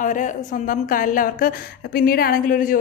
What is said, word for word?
അവർ സ്വന്തം കാലിൽ അവർക്ക് പിന്നീടാണെങ്കിൽ ഒരു